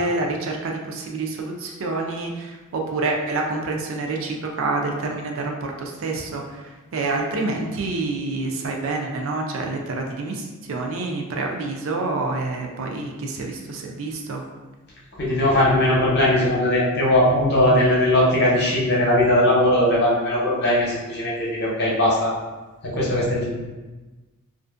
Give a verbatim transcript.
la ricerca di possibili soluzioni, oppure la comprensione reciproca del termine del rapporto stesso. E altrimenti sai bene, no? C'è lettera di dimissioni, preavviso e poi chi si è visto si è visto. Quindi devo farmi meno problemi secondo te? Devo appunto nel- nell'ottica di scindere la vita dal lavoro, dovrei farmi meno problemi e semplicemente dire ok, basta, è questo che stai dicendo.